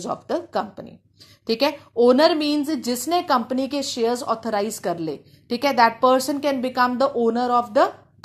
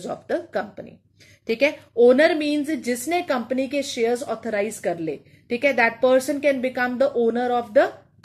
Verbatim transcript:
Of the company. ठीक है, owner means जिसने कंपनी के शेयर्स ऑथराइज कर ले। ठीक है, that person can become the owner of the